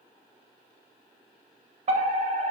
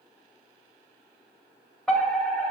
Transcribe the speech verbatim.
(no speech)